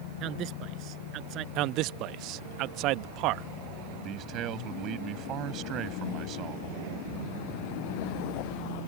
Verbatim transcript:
Found this place, outside Found this place, outside the park. These tales would lead me far astray from my soul.